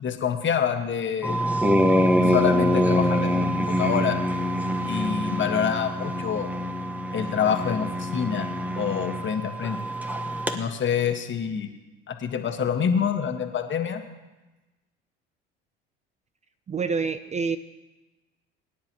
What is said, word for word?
desconfiaban de solamente trabajar en una computadora y valoraban mucho el trabajo en oficina o frente a frente. No sé si a ti te pasó lo mismo durante la pandemia. Bueno, eh, eh,